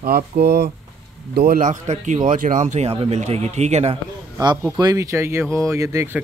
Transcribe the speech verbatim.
आपको दो लाख तक की वॉच आराम से यहाँ पे मिल जाएगी, ठीक है ना। आपको कोई भी चाहिए हो, ये देख सकते